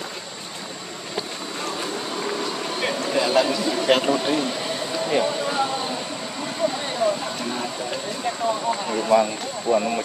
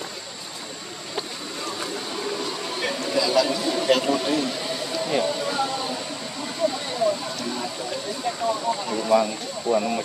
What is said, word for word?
Kaya lang kaya tuloy. Iya. Memang kuan